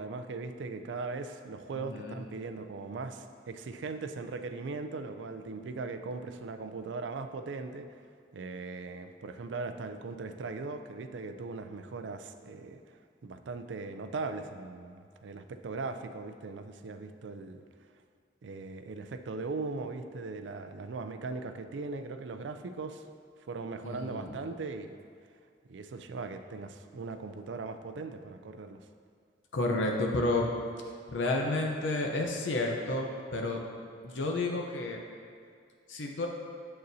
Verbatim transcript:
Además que viste que cada vez los juegos te están pidiendo como más exigentes en requerimiento, lo cual te implica que compres una computadora más potente. Eh, por ejemplo, ahora está el Counter-Strike dos, que viste que tuvo unas mejoras eh, bastante notables en, en el aspecto gráfico, viste, no sé si has visto el, eh, el efecto de humo, viste, de la, las nuevas mecánicas que tiene. Creo que los gráficos fueron mejorando mm. bastante y, y eso lleva a que tengas una computadora más potente para correrlos. Correcto, pero realmente es cierto, pero yo digo que si tú